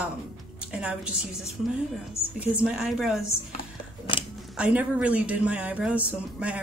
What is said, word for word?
Um, and I would just use this for my eyebrows, because my eyebrows, I never really did my eyebrows, so my